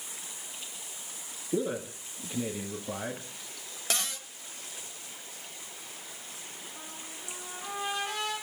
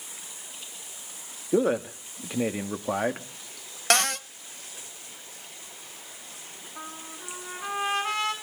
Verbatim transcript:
Good, the Canadian replied.